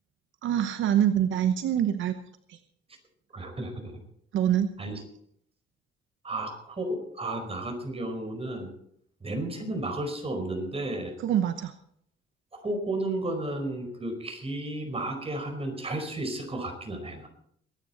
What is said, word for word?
아, 나는 근데 안 씻는 게 나을 것 같아. 너는? 아니, 아, 코, 아, 나 같은 경우는 냄새는 막을 수 없는데, 그건 맞아. 코 고는 거는 그 귀 막에 하면 잘 수 있을 것 같기는 해. 나는.